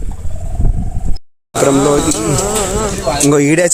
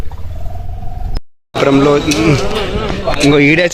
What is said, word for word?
అప్పుడంలో ఇంకో ఈడే